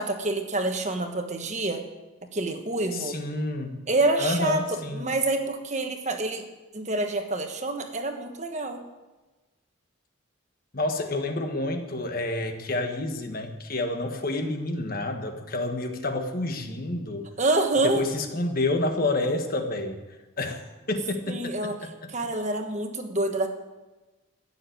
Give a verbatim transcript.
aquele que a Leshona protegia, aquele ruivo. Sim. Ele era uhum, chato, sim. Mas aí porque ele, ele interagia com a Leshona, era muito legal. Nossa, eu lembro muito é, que a Izzy, né, que ela não foi eliminada, porque ela meio que tava fugindo, uhum. Depois se escondeu na floresta, velho. Sim, ela, cara, ela era muito doida, ela